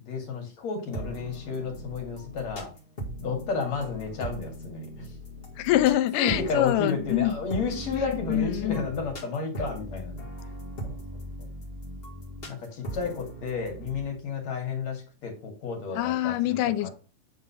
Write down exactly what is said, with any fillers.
でその飛行機乗る練習のつもりで乗せたら乗ったらまず寝ちゃうんだよすぐに着いてから起きるっていうね、うん、優秀だけど練習がだったらまあいいかみたいな、なんかちっちゃい子って耳抜きが大変らしくてこうコードがあみたいです